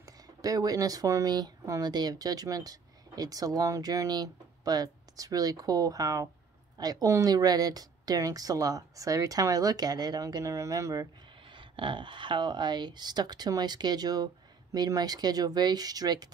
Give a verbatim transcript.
bear witness for me on the Day of Judgment. It's a long journey, but it's really cool how I only read it during Salah. So every time I look at it, I'm going to remember uh, how I stuck to my schedule, made my schedule very strict,